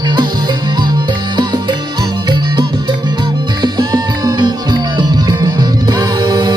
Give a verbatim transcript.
(no speech)